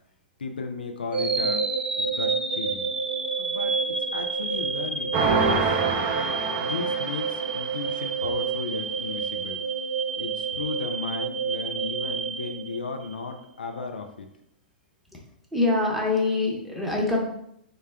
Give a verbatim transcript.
People may call it a gut feeling, but it's actually learned intelligence. This makes intuition powerful yet invisible. It's proof the mind learn even when we are not aware of it. Yeah, I I